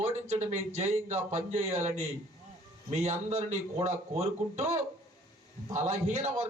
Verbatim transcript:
ఓడించడమే జయంగా పనిచేయాలని మీ అందరినీ కూడా కోరుకుంటూ బలహీన